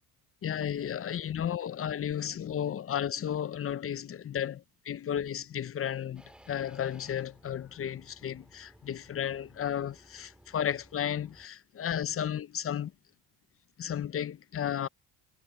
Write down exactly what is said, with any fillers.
Yeah, yeah, you know, I also also noticed that people is different uh, culture uh, treat sleep different. Uh, f- for explain, uh, some some some take. Uh,